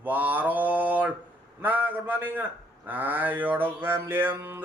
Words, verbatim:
Warol. Nah, good morning. Nah, your family.